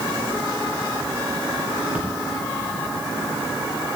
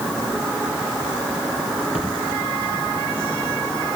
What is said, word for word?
(no speech)